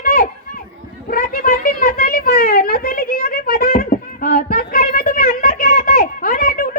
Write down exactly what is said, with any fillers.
प्रतिबंधित नस्ली नस्ली चीजों के पदार्थ तस्करी में तुम्हें अंदर क्या आता है और